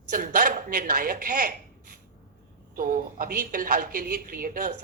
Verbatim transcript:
संदर्भ निर्णायक है। तो अभी फिलहाल के लिए क्रिएटर्स